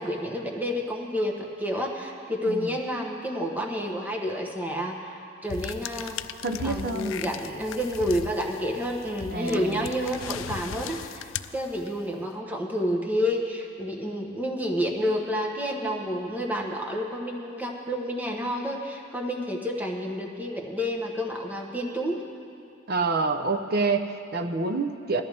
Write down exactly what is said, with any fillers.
với những cái vấn đề về công việc các kiểu á, thì tự nhiên là cái mối quan hệ của hai đứa sẽ trở nên thân thiết hơn, gắn gần gũi và gắn kết hơn, ừ, hiểu nhau nhiều hơn, thuận cảm hơn á. Chứ ví dụ nếu mà không sống thử thì mình chỉ biết được là cái hành động của người bạn đó lúc mà mình gặp, lúc mình hẹn hò thôi, còn mình sẽ chưa trải nghiệm được cái vấn đề mà cơm áo gạo tiền chung. Ờ, ok, là muốn